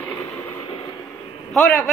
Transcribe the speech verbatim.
Hold up.